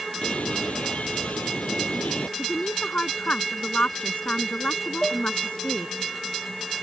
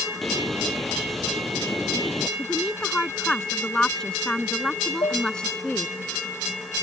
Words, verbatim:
Beneath the hard crust of the lobster is found a delectable and luscious food.